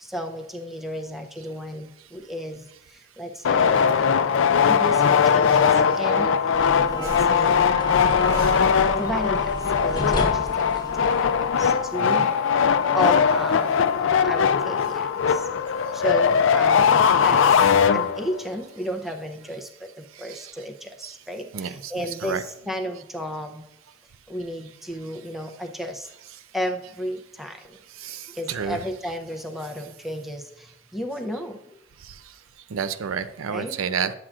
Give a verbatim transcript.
So my team leader is actually the one who is, let's say, making some changes in, let's say, dividing mass. So the changes that take to all our K P Is. So um, an agent, we don't have any choice but of course to adjust, right? Yes, and that's correct. This kind of job, we need to, you know, adjust every time. Because True. Every time there's a lot of changes, you won't know, That's correct. I would right? say that.